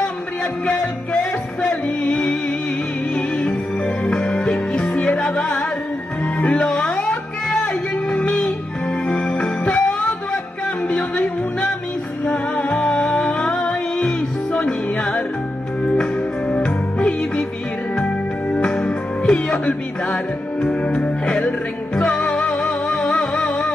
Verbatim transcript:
Hombre aquel que es feliz, que quisiera dar lo que hay en mí, todo a cambio de una amistad, y soñar y vivir y olvidar el rencor.